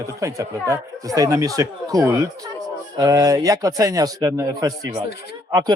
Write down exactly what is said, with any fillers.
do końca, prawda? Zostaje nam jeszcze Kult. E, jak oceniasz ten festiwal? Akurat